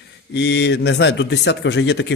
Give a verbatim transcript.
І, не знаю, тут десятка вже є таких